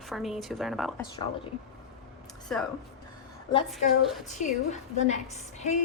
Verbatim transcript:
for me to learn about astrology. So let's go to the next page.